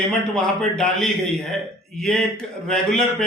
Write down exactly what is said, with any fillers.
payment वहां पे डाली गई है, ये एक रेगुलर